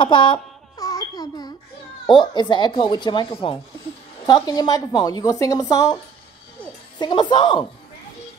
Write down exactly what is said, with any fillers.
Pop Pop. Hi, Papa. Oh, it's an echo with your microphone. Talk in your microphone. You gonna sing him a song? Yes. Sing him a song.